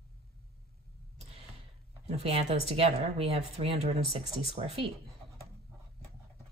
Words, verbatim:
And if we add those together, we have three hundred sixty square feet.